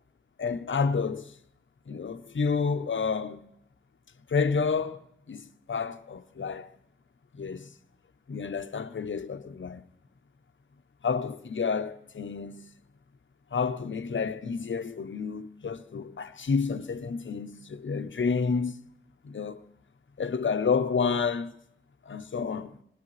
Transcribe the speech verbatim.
and adults, you know, feel um, pressure is part of life. Yes, we understand pressure is part of life. How to figure out things, how to make life easier for you just to achieve some certain things, so your dreams, you know, let's look at loved ones and so on.